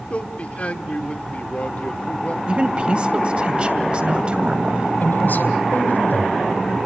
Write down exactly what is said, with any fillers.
Don't be angry with me, Roger, for what... Even peaceful detention is not to harm impulsive.